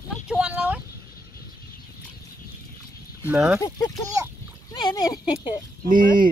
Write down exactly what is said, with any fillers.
nó chuồn rồi nè nè nè nè